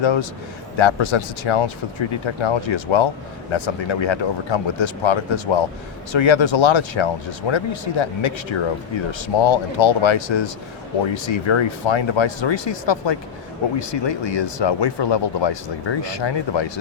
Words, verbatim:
those. That presents a challenge for the three D technology as well. That's something that we had to overcome with this product as well. So yeah, there's a lot of challenges. Whenever you see that mixture of either small and tall devices, or you see very fine devices, or you see stuff like what we see lately is uh, wafer level devices, like very shiny devices.